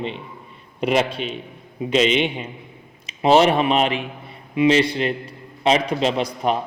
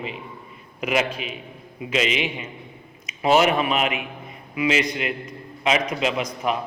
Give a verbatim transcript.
में रखे गए हैं और हमारी मिश्रित अर्थव्यवस्था